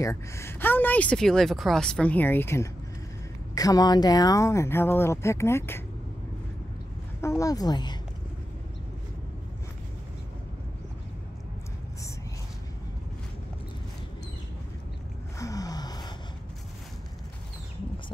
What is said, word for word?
here. How nice if you live across from here. You can come on down and have a little picnic. Oh, lovely. Let's see.